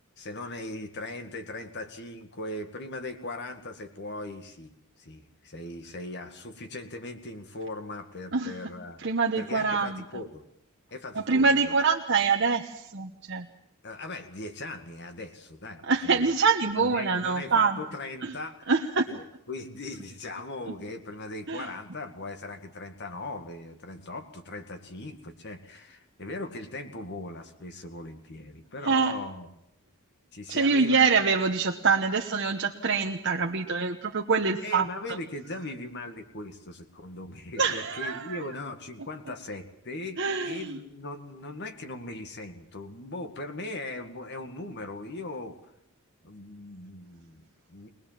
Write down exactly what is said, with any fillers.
se non ai trenta, ai trentacinque, prima dei quaranta se puoi, sì, sì, sei, sei a- sufficientemente in forma per, per- Prima dei perché è anche quaranta. faticoso, è Ma prima faticoso. dei eh. quaranta è adesso, cioè. Eh, Vabbè, dieci anni è adesso, dai, dieci eh, anni non hai, non volano, hai fatto tanto. trenta, eh, quindi diciamo che prima dei quaranta può essere anche trentanove, trentotto, trentacinque, cioè, è vero che il tempo vola spesso e volentieri, Eh, però ci si cioè io arriva. ieri avevo diciotto anni, adesso ne ho già trenta, capito? È proprio quello il Eh, ma fatto. vedi che già vivi male questo, secondo me, perché io ne ho cinquantasette e non, non è che non me li sento. Boh, per me è, è un numero. Io mm,